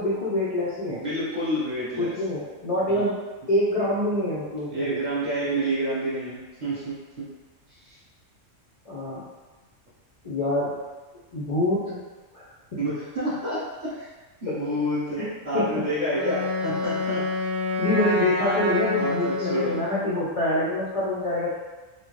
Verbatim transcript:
बिल्कुल वेटलेस ही है। बिल्कुल कुछ वेटलेस। भी नहीं, नॉट इवन हाँ, एक ग्राम भी नहीं है मतलब एक वेट। ग्राम क्या, एक मिलीग्राम भी नहीं। यार भूत। भूत आपने देखा है क्या? नहीं मैंने देखा तो नहीं है, हाँ तो भूत मैंने छोड़ो। सुना था कि होता है, लेकिन उसका तो बेचारे